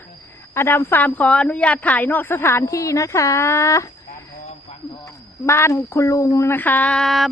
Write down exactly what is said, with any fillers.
อดัมฟาร์มขออนุญาตถ่ายนอกสถานที่นะคะบ้านคุณลุงนะคะ